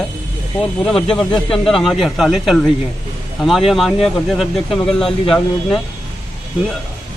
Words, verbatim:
और पूरे मध्य प्रदेश के अंदर हमारी हड़तालें चल रही हैं। हमारे माननीय प्रदेश अध्यक्ष मगन लाल जी झाविमो ने